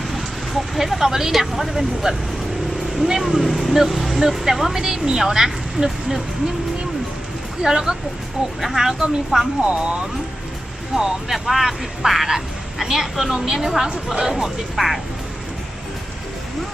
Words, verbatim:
พวกเพชรสตรอเบอรี่เนี่ยเขาก็จะเป็นผูแบบนิ่มหนึบหนึบแต่ว่าไม่ได้เหนียวนะหนึบหนึบนิ่มนิ่มเคี้ยวแล้วก็กรุบกรุบนะคะแล้วก็มีความหอมหอมแบบว่าติดปากอ่ะอันเนี้ยตัวนมเนี้ยมีความรู้สึกว่าเออหอมติดปาก